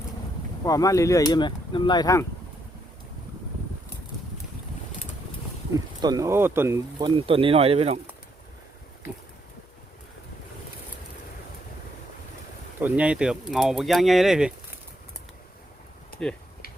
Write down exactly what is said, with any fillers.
พอมาเรื่อยๆยังไหมน้ำลายทั้งต้นโอ้ต้นบนต้นนี้หน่อยได้ไหมน้องต้นใหญ่เติบเงาบางอย่างใหญ่ได้พี่